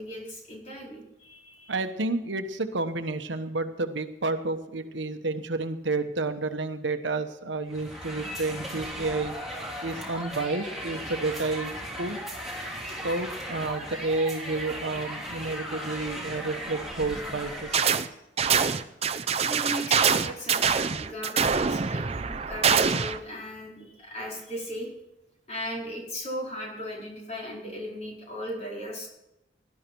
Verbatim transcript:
gets entirely. I think it's a combination, but the big part of it is ensuring that the underlying data uh, used to train this A I is unbiased. If the data is too skewed, uh, the A I will um, inevitably uh, reflect those biases. That makes perfect sense. The propensity carries out, and as they say, and it's so hard to identify and eliminate all bias.